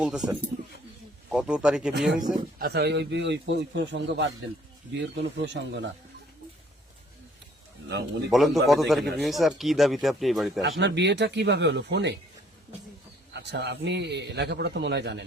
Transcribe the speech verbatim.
বলতেছেন কত তারিখে বিয়ে হয়েছে? আচ্ছা ওই ওই ওই প্রসঙ্গ বাদ দেন, বিয়ের কোনো প্রসঙ্গ না। বলেন তো কত তারিখে বিয়ে হয়েছে আর কি দাবিতে আপনি এই বাড়িতে আসেন? আপনার বিয়েটা কিভাবে হলো? ফোনে? আচ্ছা আপনি লেখাপড়া তো মনে হয় জানেন।